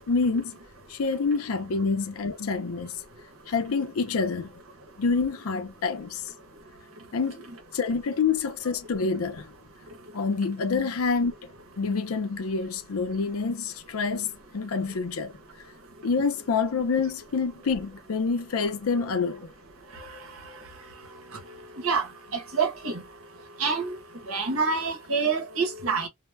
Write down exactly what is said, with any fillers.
means sharing happiness and sadness, helping each other during hard times, and celebrating success together. On the other hand, division creates loneliness, stress, and confusion. Even small problems feel big when we face them alone. Yeah, exactly. And when I hear this line,